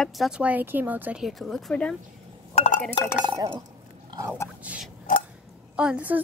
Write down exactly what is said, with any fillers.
That's why I came outside here to look for them. Oh my goodness, I just fell. Ouch. Oh, and this is